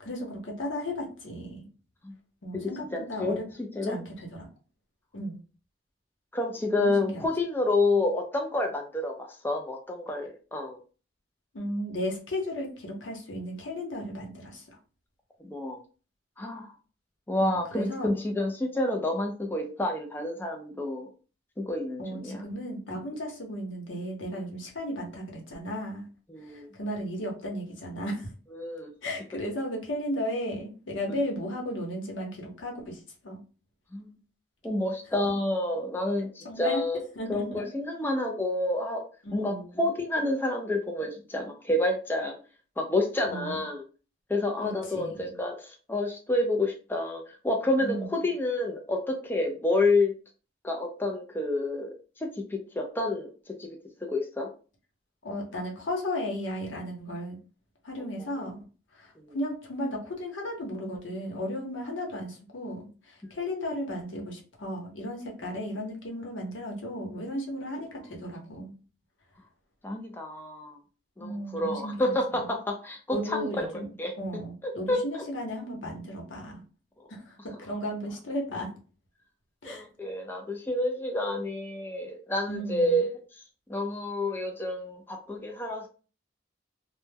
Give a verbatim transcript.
그래서 그렇게 따다 해봤지. 어, 그게 진짜 생각보다 돼? 어렵지 실제로? 않게 되더라고. 음, 그럼 지금 신기하지. 코딩으로 어떤 걸 만들어 봤어? 뭐 어떤 걸, 어, 음, 내 스케줄을 기록할 수 있는 캘린더를 만들었어. 뭐. 아, 음, 와, 그럼, 그럼 그래서 지금 실제로 너만 쓰고 있어? 아니면 다른 사람도 쓰고 있는 어, 중이야? 지금은 나 혼자 쓰고 있는데 내가 요즘 시간이 많다 그랬잖아. 음, 그 말은 일이 없단 얘기잖아. 음, 그래서 그 캘린더에 내가 매일 뭐 하고 노는지만 기록하고 있어. 어, 멋있다. 나는 진짜 정말? 그런 걸 생각만 하고, 아, 뭔가 음, 코딩하는 사람들 보면 진짜 막 개발자, 막 어, 멋있잖아. 그래서, 아, 나도 그렇지. 언젠가, 어, 시도해보고 싶다. 와, 그러면은 음, 코딩은 어떻게, 뭘, 그러니까 어떤 그, 챗 지피티, 어떤 챗 지피티 쓰고 있어? 어, 나는 커서 에이아이라는 걸 어, 활용해서 음, 그냥 정말 나 코딩 하나도 모르거든. 어려운 말 하나도 안 쓰고 캘린더를 만들고 싶어. 이런 색깔에 이런 느낌으로 만들어줘. 뭐 이런 식으로 하니까 되더라고. 짱이다. 너무 음, 너무 부러워. 신기하지. 꼭 너도 요즘, 참고해볼게. 어, 너도 쉬는 시간에 한번 만들어봐. 그런 거 한번 시도해봐. 그러게, 나도 쉬는 시간이, 나는 음, 이제 너무 요즘 바쁘게 살아서